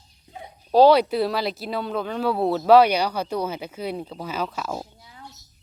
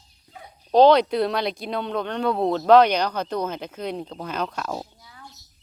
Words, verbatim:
โอ้ยตื่นมาเลยกินนมรวมมันมาบูดบ่อยากเอาเข้าตู้ให้แต่คืนก็บ่ให้เอาเข้า